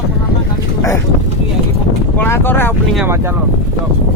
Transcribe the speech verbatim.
Konakornya openingnya Pak, chalo.